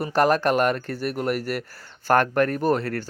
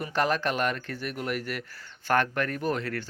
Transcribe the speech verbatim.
কালা কালা আর কি যেগুলো এই যে ফাঁক বাড়িব হেরির